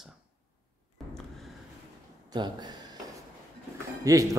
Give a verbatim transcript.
Tak. Jeść dwa